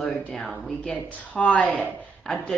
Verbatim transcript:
slow down, we get tired, our